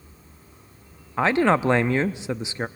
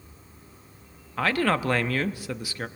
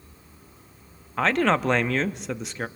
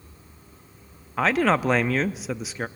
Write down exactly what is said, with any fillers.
I do not blame you, said the Scarecrow.